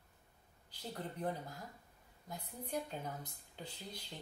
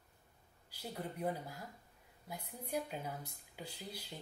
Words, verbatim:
Shri Gurubhyo Namaha. My sincere pranams to Shri Shri